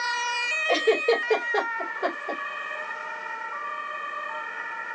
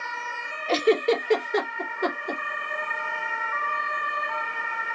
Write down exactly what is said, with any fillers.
(no speech)